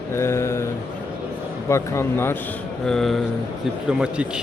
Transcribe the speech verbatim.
e, bakanlar, e, diplomatik